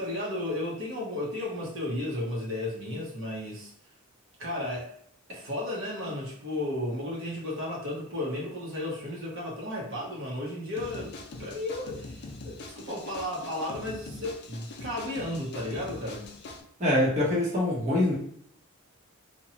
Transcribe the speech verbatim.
Tá ligado? Eu, eu, tenho, eu tenho algumas teorias, algumas ideias minhas, mas... Cara, é foda, né, mano? Tipo, uma coisa que a gente gostava tanto, pô, eu lembro quando saiu os filmes, eu ficava tão hypado, mano. Hoje em dia, pra mim, eu... Desculpa falar a palavra, mas eu ficava mirando, tá ligado, cara? É, pior que eles estão ruins...